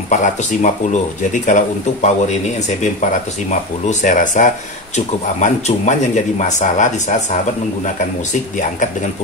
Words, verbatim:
empat ratus lima puluh. Jadi kalau untuk power ini N C B empat ratus lima puluh saya rasa cukup aman. Cuman yang jadi masalah di saat sahabat menggunakan musik diangkat dengan